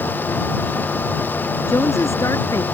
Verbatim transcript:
Jones's dark fate.